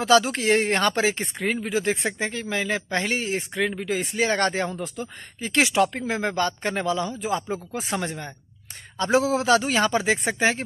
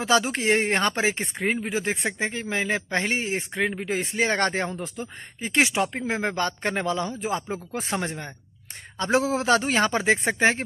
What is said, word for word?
बता दूं कि ये यहाँ पर एक स्क्रीन वीडियो देख सकते हैं कि मैंने पहली स्क्रीन वीडियो इसलिए लगा दिया हूं दोस्तों कि किस टॉपिक में मैं बात करने वाला हूं जो आप लोगों को समझ में आए। आप लोगों को बता दूं यहाँ पर देख सकते हैं कि